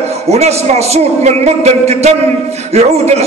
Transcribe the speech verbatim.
ونسمع صوت من المدة تتم يعود